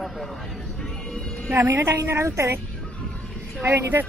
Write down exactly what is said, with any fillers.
A mí me están ignorando ustedes. Ay, bendito.